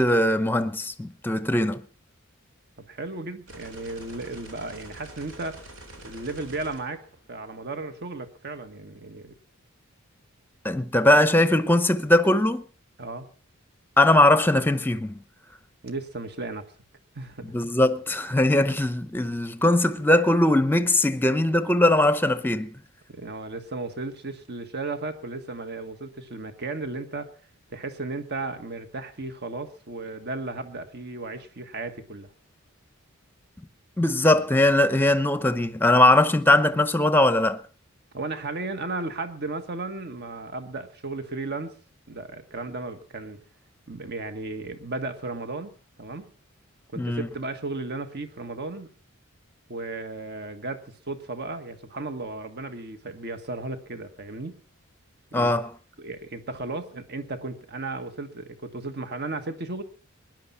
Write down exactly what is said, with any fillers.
مهندس فيترينا. طب حلو جدا، يعني ال- ال- بقى يعني حاسس ان انت الليفل بيعلى معاك على مدار شغلك فعلا يعني يعني انت بقى شايف الكونسبت ده كله، اه. انا ما اعرفش انا فين فيهم. لسه مش لاقي نفسك. بالظبط. هي الكونسبت ده كله والميكس الجميل ده كله انا ما اعرفش انا فين. يعني هو لسه ما وصلتش لشغفك، ولسه ما لا- وصلتش للمكان اللي انت تحس ان انت مرتاح فيه خلاص، وده اللي هبدأ فيه واعيش فيه حياتي كلها. بالظبط، هي هي النقطة دي، انا ما اعرفش انت عندك نفس الوضع ولا لا. هو انا حاليا انا لحد مثلا ما ابدأ في شغل فريلانس، ده الكلام ده ما كان ب- يعني بدأ في رمضان. تمام. كنت سبت امم. بقى شغلي اللي انا فيه في رمضان، وجت الصدفة بقى، يعني سبحان الله ربنا بيس- بيسرها لك كده، فاهمني؟ يعني اه. يعني انت خلاص، انت كنت انا وصلت كنت وصلت لمرحله ان انا سبت شغل،